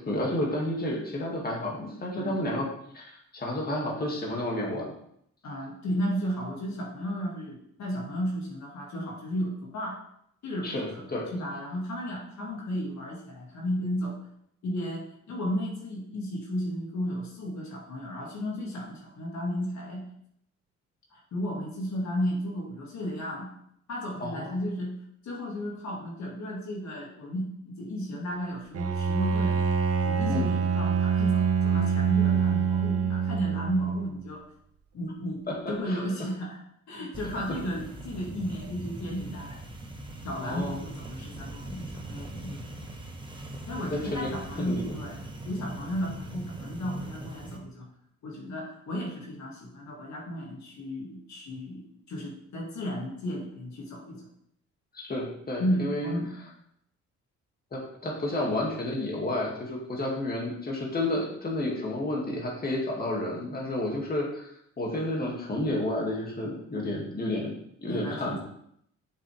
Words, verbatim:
主要就是担心这个，其他都还好。但是他们两个小孩都还好，都喜欢在外面玩。啊，对，那是最好。我觉得小朋友要是带小朋友出行的话，最好就是有一个伴儿，这个是不可，是的，对，是吧？然后他们俩，他们可以玩起来，他们一边走一边，因为我们那一次一起出行，一共有四五个小朋友，然后其中最小的小朋友当年才，如果我没记错，当年也就个五六岁的样子。他走下来，他哦，就是最后就是靠我们整个这个，我们这一行大概有十多十多个人，我们一起嗯，往旁边走，走到前面就是蓝魔路，你要看见蓝魔路，你就你你你就会有想，就靠这个这个意念一直坚持下来，找蓝魔哦，路走了十三公里，小朋友也挺喜欢。那我觉得那确实，带小朋友，嗯，对，有小朋友的话，带小朋友到国家公园走一走，我觉得我也是非常喜欢到国家公园去去，就是在自然界里面去走一走。是对，因嗯，我为们它它不像完全的野外，就是国家公园，就是真的真的有什么问题还可以找到人。但是我就是我对那种纯野外的，就是有点有点有点怕。野外出走。